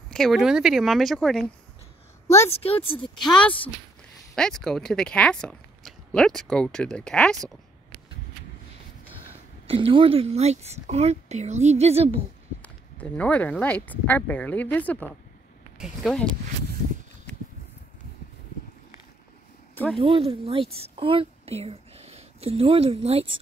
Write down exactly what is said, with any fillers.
Okay, we're doing the video. Mommy's recording. Let's go to the castle. Let's go to the castle. Let's go to the castle. The northern lights aren't barely visible. The northern lights are barely visible. Okay, go ahead. Go the ahead. northern lights aren't bare. The northern lights